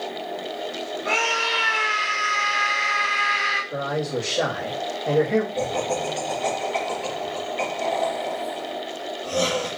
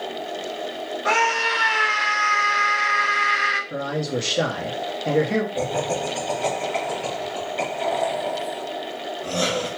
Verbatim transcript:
Her eyes were shy, and her hair...